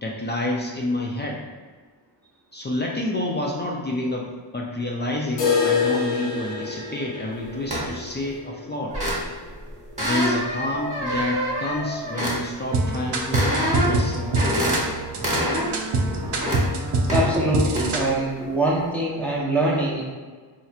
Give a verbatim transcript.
that lives in my head. So letting go was not giving up, but realizing I don't need to anticipate every twist to stay afloat. There is a calm that comes when you stop trying to protect yourself. Absolutely. And one thing I'm learning